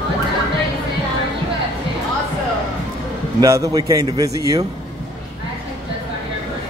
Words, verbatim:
Nothing. We came to visit you.